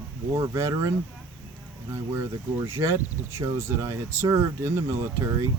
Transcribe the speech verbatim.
war veteran, and I wear the gorget, which shows that I had served in the military